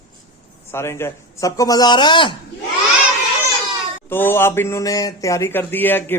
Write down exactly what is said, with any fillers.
सारे एंजॉय, सबको मजा आ रहा है? तो अब इन्होंने तैयारी कर दी है गिफ्ट